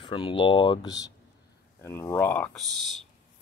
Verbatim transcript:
from logs and rocks.